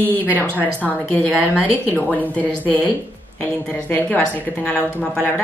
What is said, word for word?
y veremos a ver hasta dónde quiere llegar el Madrid y luego el interés de él, el interés de él que va a ser el que tenga la última palabra